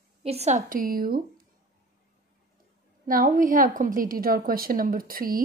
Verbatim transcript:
It's up to you. Now we have completed our question number three.